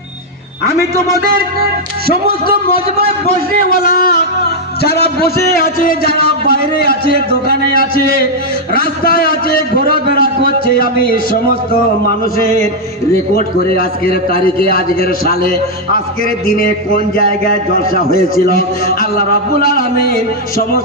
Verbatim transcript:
আমি তোমাদের সমস্ত মজমায় বসনেওয়ালা যারা বসে আছে, যারা বাইরে আছে, দোকানে আছে, রাস্তায় আছে, ঘোরাফেরা করছে, আমি সমস্ত মানুষের রেকর্ড করে আজকের তারিখে, আজকের সালে, আজকের দিনে কোন জায়গায় জলসা হয়েছিল আল্লাহ রাব্বুল আলামিন সমস্ত